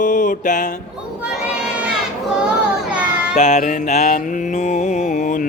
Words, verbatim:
তার নাম নুন।